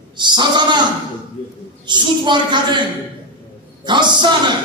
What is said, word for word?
satanan, süt markanın, kassanın,